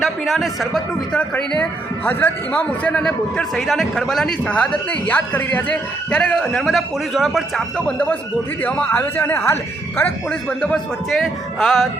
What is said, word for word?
પીણાને શરબતનું વિતરણ કરીને હઝરત ઇમામ હુસૈન અને બોતેર શહીદાને કરબલાની શહાદતને યાદ કરી રહ્યા છે। ત્યારે નર્મદા પોલીસ દ્વારા પણ ચાપતો બંદોબસ્ત ગોઠવી દેવામાં આવ્યો છે અને હાલ કડક પોલીસ બંદોબસ્ત વચ્ચે